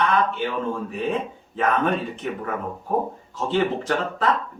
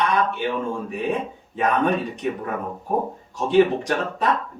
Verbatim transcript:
딱 에워놓은 데에 양을 이렇게 몰아넣고 거기에 목자가 딱